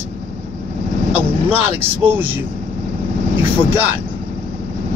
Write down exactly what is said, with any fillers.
I will not expose you. You forgot.